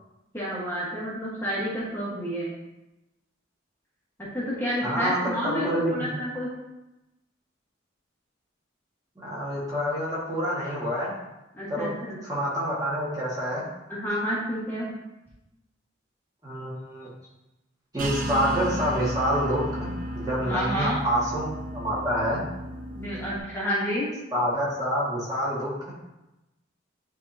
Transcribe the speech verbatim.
क्या बात है, मतलब शायरी का शौक भी है। अच्छा तो क्या लिखा है, हाँ मतलब सुनाओ कभी मेरे को कभी। थोड़ा सा कुछ। हाँ, ये तो अभी मतलब पूरा नहीं हुआ है। अच्छा चलो अच्छा। सुनाता हूँ, बताने में कैसा है। हाँ हाँ ठीक है। अम्म, कि सागर सा विशाल दुख जब हाँ नैनों हाँ। आंसू में समाता है। बे- अच्छा हाँ जी। सागर सा विशाल दुख